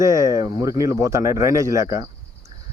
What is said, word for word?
మురికి నీళ్ళు పోతున్నాయి డ్రైనేజ్ లేక.